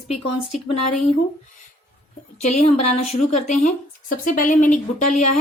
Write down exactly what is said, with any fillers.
Crispy corn stick बना रही हूँ। चलिए हम बनाना शुरू करते हैं। सबसे पहले मैंने एक बुट्टा लिया है।